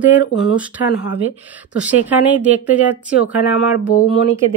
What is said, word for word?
দের অনুষ্ঠান হবে, তো সেখানেই দেখতে যাচ্ছি। ওখানে আমার বৌমণিকে